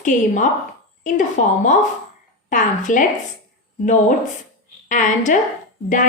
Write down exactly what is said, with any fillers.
came up in the form of pamphlets, notes and